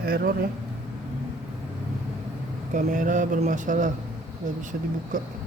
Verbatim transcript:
error ya, kamera bermasalah, nggak bisa dibuka.